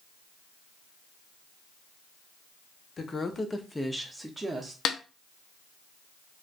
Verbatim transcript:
The growth of the fish suggests